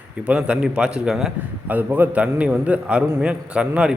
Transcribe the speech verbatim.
இப்போ தான் தண்ணி பாய்ச்சிருக்காங்க. அது போக தண்ணி வந்து அருமையாக கண்ணாடி